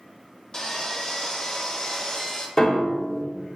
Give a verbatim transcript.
(no speech)